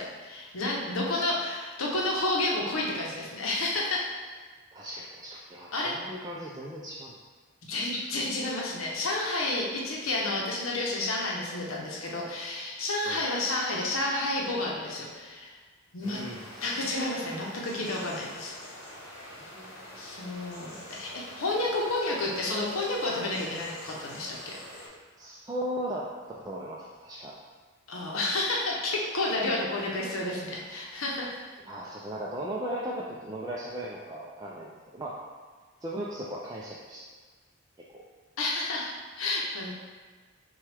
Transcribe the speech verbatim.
などこのどこの方言も濃いって感じですね。確かに。あれ全然違う。全然違いますね。上海一時期あの私の両親上海に住んでたんですけど、上海は上海で上海語があるんですよ。全く違いますね。全く聞いたことないです。翻訳翻訳ってその翻訳は食べなきゃいけなかったんでしたっけ？そうだったと思います。確か。ああ結構な量の翻訳が必要ですね。ああそうなんかどのぐらい食べてどのぐらい喋れるのかわかんないですけど、まあつぶつぶは解釈して結構。